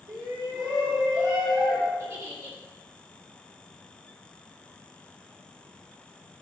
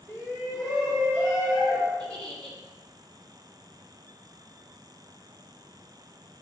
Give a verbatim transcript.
(no speech)